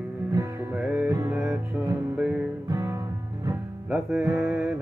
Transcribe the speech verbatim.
From heading at some beer, nothing